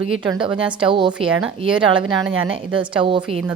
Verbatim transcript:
ഉരുകിയിട്ടുണ്ട്. അപ്പോൾ ഞാൻ stove off ചെയ്യാണ്. ഈ ഒരു അളവിനാണ് ഞാൻ ഇത് സ്റ്റൗ ഓഫ് ചെയ്യുന്നത്.